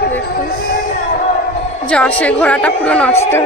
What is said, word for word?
দেখুন যশে ঘোড়াটা পুরো নষ্ট।